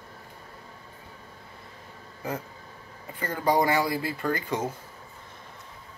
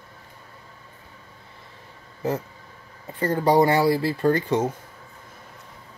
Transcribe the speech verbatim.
But I figured a bowling alley would be pretty cool.